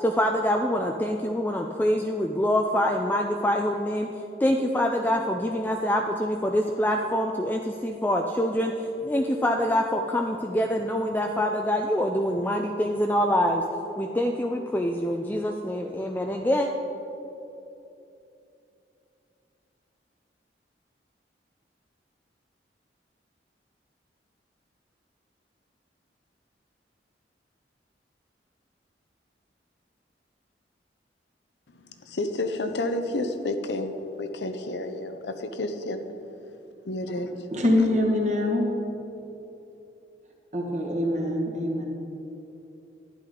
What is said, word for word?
So, Father God, we want to thank you. We want to praise you. We glorify and magnify your name. Thank you, Father God, for giving us the opportunity for this platform to intercede for our children. Thank you, Father God, for coming together, knowing that, Father God, you are doing mighty things in our lives. We thank you. We praise you. In Jesus' name, amen. Again. Sister Chantal, if you're speaking, we can't hear you. I think you're still muted. Can you hear me now? Okay, amen, amen.